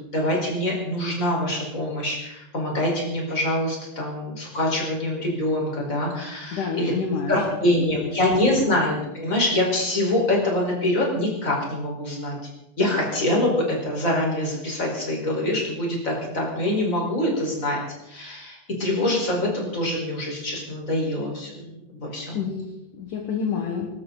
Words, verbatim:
Давайте, мне нужна ваша помощь, помогайте мне, пожалуйста, там с укачиванием ребёнка, да, Да, я или с понимаю, что ты кормлением. Я не переживаешь. знаю, ты понимаешь, я всего этого наперёд никак не могу знать. Я хотела бы это заранее записать в своей голове, что будет так и так, но я не могу это знать. И тревожиться об этом тоже мне уже, если честно, надоело всё во всём. Мгм. Я понимаю.